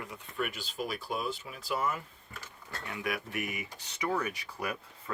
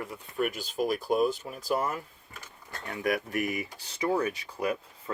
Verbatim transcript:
that the fridge is fully closed when it's on, and that the storage clip for